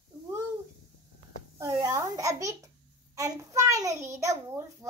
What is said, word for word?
moved around a bit, and finally the wolf was